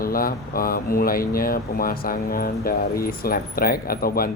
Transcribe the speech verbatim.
adalah uh, mulainya pemasangan dari slab track atau bantalan